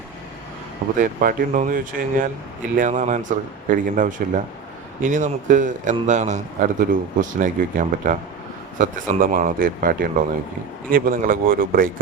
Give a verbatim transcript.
അപ്പോൾ third party ഉണ്ടോയെന്ന് ചോദിച്ചു കഴിഞ്ഞാൽ ഇല്ല എന്നാണ് ആൻസർ. പേടിക്കേണ്ട ആവശ്യമില്ല. ഇനി നമുക്ക് എന്താണ് അടുത്തൊരു ക്വസ്റ്റ്യൻ ആക്കി വയ്ക്കാൻ പറ്റുക? സത്യസന്ധമാണോ തേർഡ് പാർട്ടി ഉണ്ടോയെന്ന് ചോദിക്കും. ഇനിയിപ്പോൾ നിങ്ങളൊക്കെ ഒരു ബ്രേക്ക്